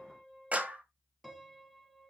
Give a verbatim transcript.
(no speech)